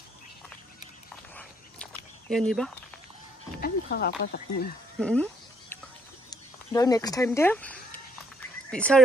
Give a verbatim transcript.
Yan, di ba? Ay, nakakapatak niya. Mm-hmm. Daw next time dia bisa